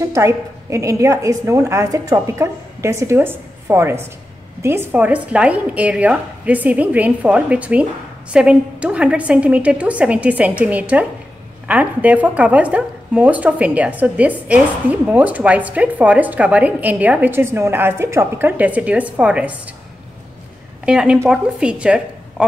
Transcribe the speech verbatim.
type in India is known as the tropical deciduous forest. These forests lie in area receiving rainfall between two hundred centimeter to seventy centimeter and therefore covers the most of India. So this is the most widespread forest cover in India, which is known as the tropical deciduous forest. An important feature